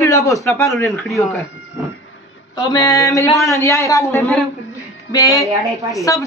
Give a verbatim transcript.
la vostra parole in crioca तो मैं मेरी बहन आई बे सब